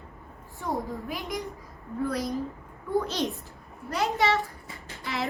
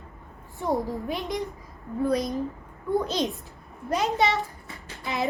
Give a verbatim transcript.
So the wind is blowing to east. When the arrow